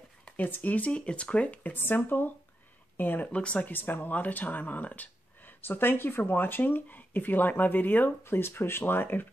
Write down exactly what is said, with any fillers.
It's easy, it's quick, it's simple, and it looks like you spent a lot of time on it. So thank you for watching. If you like my video, please push like,